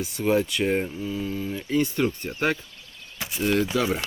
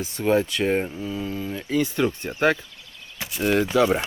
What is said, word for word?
Słuchajcie, instrukcja, tak? Dobra.